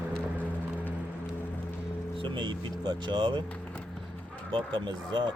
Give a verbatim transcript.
Все, ми її підкачали, баками за